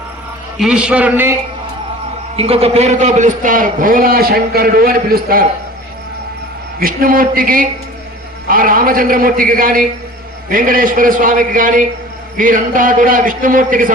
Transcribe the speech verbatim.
ఈశ్వరుణ్ణి ఇంకొక పేరుతో పిలుస్తారు, భోలా శంకరుడు అని పిలుస్తారు. విష్ణుమూర్తికి, ఆ రామచంద్రమూర్తికి గాని, వెంకటేశ్వర స్వామికి గాని వీరంతా కూడా విష్ణుమూర్తికి